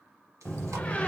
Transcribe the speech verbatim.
(no speech)